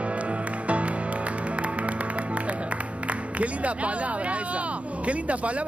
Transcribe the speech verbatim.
Qué linda palabra esa. Qué linda palabra.